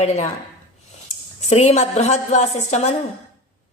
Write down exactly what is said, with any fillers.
శ్రీమద్ బృహద్వాసిష్టమను